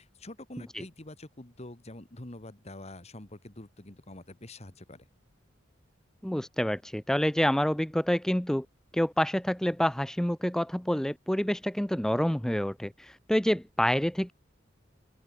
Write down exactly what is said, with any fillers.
ছোট কোনো একটা জি। ইতিবাচক উদ্যোগ যেমন ধন্যবাদ দেওয়া সম্পর্কের দূরত্ব কিন্তু কমাতে বেশ সাহায্য করে। বুঝতে পারছি। তাহলে এই যে আমার অভিজ্ঞতায় কিন্তু কেউ পাশে থাকলে বা হাসি মুখে কথা বললে পরিবেশটা কিন্তু নরম হয়ে ওঠে। তো এই যে বাইরে থেকে